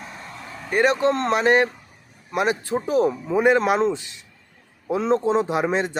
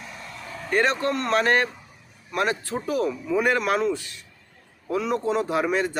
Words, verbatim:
এরকম মানে মানে ছোট মনের মানুষ অন্য কোনো ধর্মের